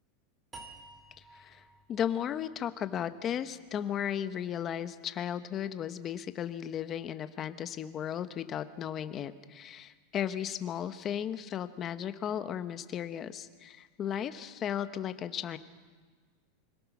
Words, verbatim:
The more we talk about this, the more I realize childhood was basically living in a fantasy world without knowing it. Every small thing felt magical or mysterious. Life felt like a giant